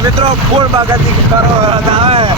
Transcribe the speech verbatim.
મિત્રો ફૂલ બાગાતી કરો આવે